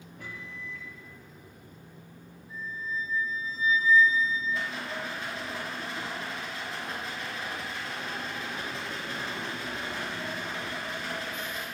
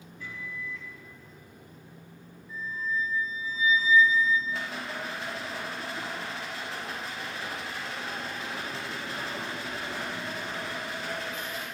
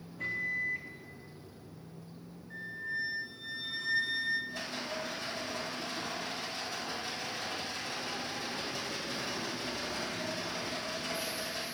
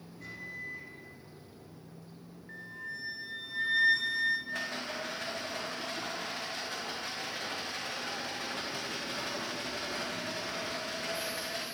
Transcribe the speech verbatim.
(no speech)